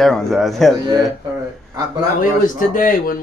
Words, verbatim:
Everyone's ass. Yeah. So, yeah. All right. I, but no, I it was today when.